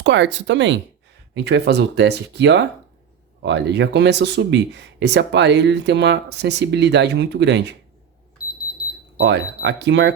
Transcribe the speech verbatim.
quartzo também. A gente vai fazer o teste aqui, ó. Olha, já começa a subir. Esse aparelho ele tem uma sensibilidade muito grande. Olha, aqui marcou